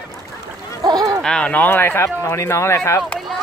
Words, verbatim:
อ้าวน้องอะไรครับน้องนี้น้องอะไรครับ